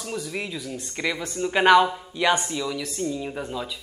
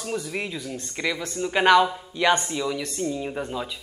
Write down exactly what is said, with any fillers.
próximos vídeos, inscreva-se no canal e acione o sininho das notificações.